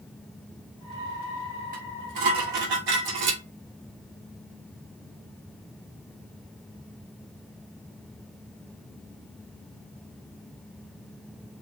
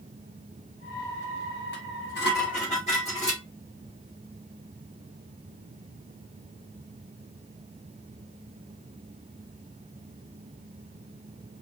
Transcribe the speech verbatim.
(no speech)